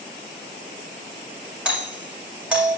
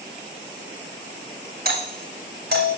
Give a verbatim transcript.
(no speech)